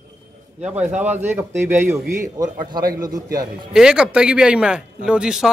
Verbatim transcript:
या भाई साहब आज एक हफ्ते की ब्याई होगी और अठारह किलो दूध तैयार है। एक हफ्ते की ब्याई में लो जी।